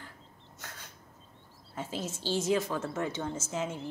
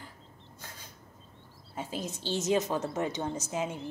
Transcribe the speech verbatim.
I think it's easier for the bird to understand if you